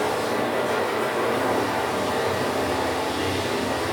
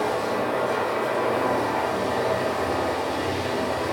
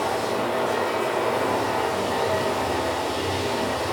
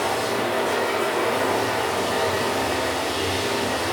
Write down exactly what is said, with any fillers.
(no speech)